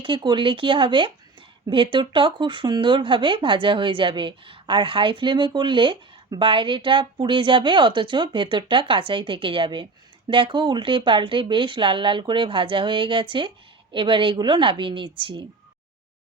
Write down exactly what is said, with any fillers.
রেখে করলে কি হবে, ভেতরটাও খুব সুন্দরভাবে ভাজা হয়ে যাবে। আর হাই ফ্লেমে করলে বাইরেটা পুড়ে যাবে অথচ ভেতরটা কাঁচাই থেকে যাবে। দেখো উল্টে পাল্টে বেশ লাল লাল করে ভাজা হয়ে গেছে। এবার এগুলো নামিয়ে নিচ্ছি।